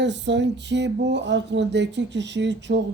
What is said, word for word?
Sanki bu aklındaki kişiyi çok